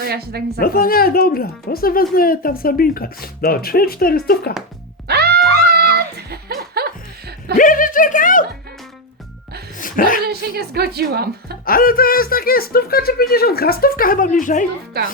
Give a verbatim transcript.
Ja się tak nie No to nie, dobra. To sobie wezmę tam Sabinkę. No, trzy, cztery stówka. Bierzesz czekał? Dobrze, że się nie zgodziłam. Ale to jest takie stówka czy pięćdziesiątka? Stówka chyba bliżej. Stówka.